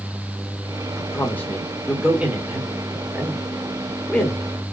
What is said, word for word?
Promise me, you'll go in it and, and win.